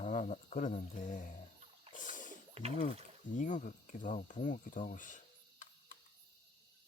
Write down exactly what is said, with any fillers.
하나 걸었는데 이거 이거 같기도 하고 붕어 같기도 하고